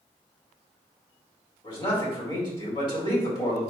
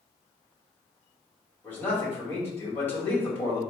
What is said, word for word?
There was nothing for me to do but to leave the poor little